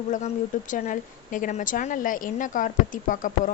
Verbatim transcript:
உலகம் YouTube channel. இன்றைக்கி நம்ம சேனலில் என்ன கார் பற்றி பார்க்க போகிறோம்